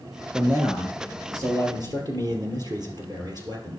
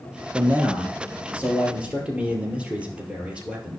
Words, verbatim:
From then on, Zola instructed me in the mysteries of the various weapons.